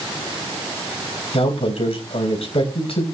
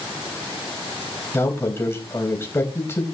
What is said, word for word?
Town punters are expected to